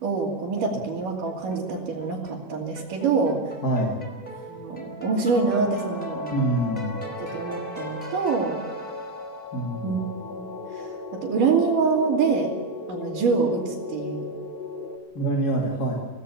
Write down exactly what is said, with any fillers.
をこう見た時に違和感を感じたっていうのはなかったんですけど、はい、あの面白いなってその、うん、時思ったのと、うん、あと裏庭であの銃を撃つっていう裏庭で、はい